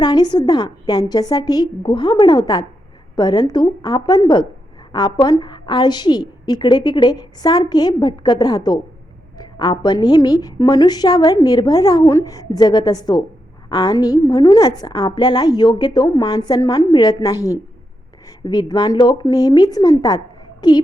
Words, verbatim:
प्राणीसुद्धा त्यांच्यासाठी गुहा बनवतात. परंतु आपण बघ, आपण आळशी इकडे तिकडे सारखे भटकत राहतो. आपण नेहमी मनुष्यावर निर्भर राहून जगत असतो आणि म्हणूनच आपल्याला योग्य तो मानसन्मान मिळत नाही. विद्वान लोक नेहमीच म्हणतात की